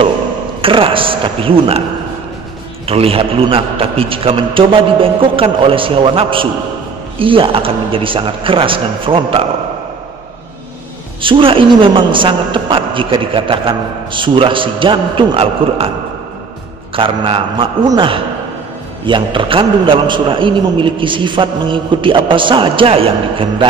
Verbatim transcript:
keras tapi lunak, terlihat lunak, tapi jika mencoba dibengkokkan oleh si hawa nafsu, ia akan menjadi sangat keras dan frontal. Surah ini memang sangat tepat jika dikatakan surah si jantung Al-Quran, karena ma'unah yang terkandung dalam surah ini memiliki sifat mengikuti apa saja yang dikehendaki.